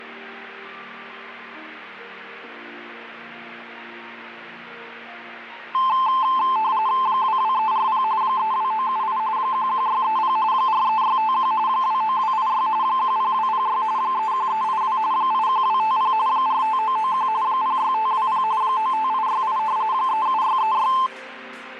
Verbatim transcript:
(no speech)